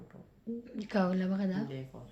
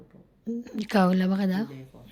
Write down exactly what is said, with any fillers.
Ikaw, laba ka daw? Hindi po.